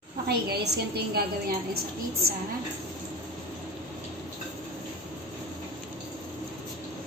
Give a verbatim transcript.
Okay guys, ganito yung gagawin natin sa pizza.